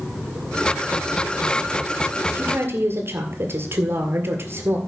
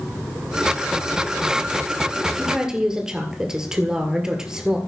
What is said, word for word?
Try to use a chart that is too large or too small.